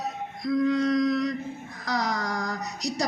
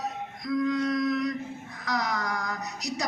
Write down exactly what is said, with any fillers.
Hmm, uh, hit the